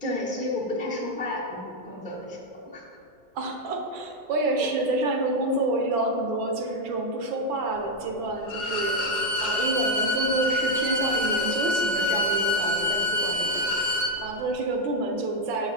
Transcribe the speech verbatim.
对，所以我不太说话，工工作的时候。我也是在上一份工作，我遇到了很多就是这种不说话的阶段，就是啊、因为我们更多的是偏向于研究型的这样的一个岗位，在资管里面啊，它的这个部门就在